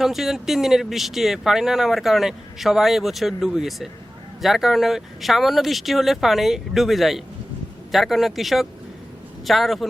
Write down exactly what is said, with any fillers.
প্রথম সিজন তিন দিনের বৃষ্টি পানি না নামার কারণে সবাই এবছর ডুবে গেছে, যার কারণে সামান্য বৃষ্টি হলে পানি ডুবে যায়, যার কারণে কৃষক চারা রোপণ